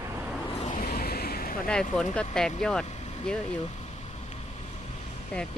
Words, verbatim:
พอได้ฝนก็แตกยอดเยอะอยู่แตก